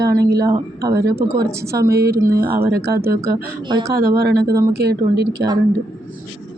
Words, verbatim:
ആണെങ്കിൽ അവരപ്പോൾ കുറച്ച് സമയം ഇരുന്ന് അവരെ കഥയൊക്കെ അവർ കഥ പറയണൊക്കെ നമ്മൾ കേട്ടുകൊണ്ടിരിക്കാറുണ്ട്.